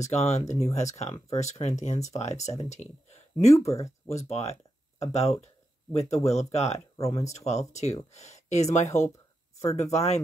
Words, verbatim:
is gone, the new has come. First Corinthians five seventeen. New birth was bought about with the will of God. Romans twelve two. Is my hope for divine